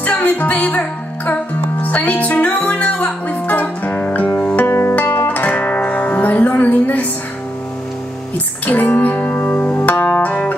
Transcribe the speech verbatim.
Tell me, baby girl, 'cause I need to know now what we've got. My loneliness, it's killing me.